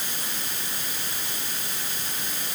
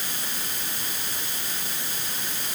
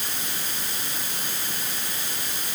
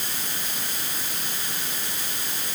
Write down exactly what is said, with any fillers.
(no speech)